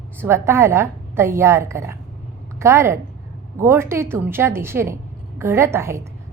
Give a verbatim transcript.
स्वतःला तयार करा, कारण गोष्टी तुमच्या दिशेने घडत आहेत